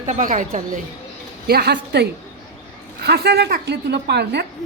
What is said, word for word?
आता बघ काय चाललंय, हे हसतंय, हसायला टाकले तुला पाळण्यात.